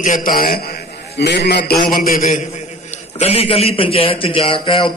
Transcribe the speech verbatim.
कहता है मेरे नाल दो बंदे थे गली गली पंचायत जाके